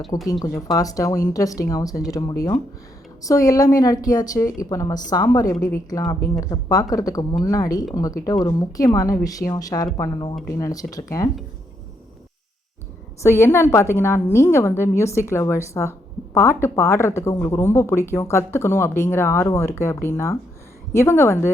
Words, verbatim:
Cooking கொஞ்சம் ஃபாஸ்ட்டாகவும் இன்ட்ரெஸ்டிங்காகவும் செஞ்சிட முடியும். ஸோ எல்லாமே நறுக்கியாச்சு. இப்போ நம்ம சாம்பார் எப்படி வைக்கலாம் அப்படிங்கிறத பார்க்குறதுக்கு முன்னாடி உங்கள்கிட்ட ஒரு முக்கியமான விஷயம் ஷேர் பண்ணணும் அப்படின்னு நினச்சிட்ருக்கேன். ஸோ என்னன்னு பார்த்தீங்கன்னா, நீங்கள் வந்து மியூசிக் லவர்ஸாக பாட்டு பாடுறதுக்கு உங்களுக்கு ரொம்ப பிடிக்கும், கற்றுக்கணும் அப்படிங்கிற ஆர்வம் இருக்குது அப்படின்னா, இவங்க வந்து